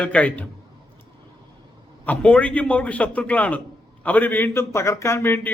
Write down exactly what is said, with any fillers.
കയറ്റം. അപ്പോഴേക്കും അവർക്ക് ശത്രുക്കളാണ്. അവർ വീണ്ടും തകർക്കാൻ വേണ്ടി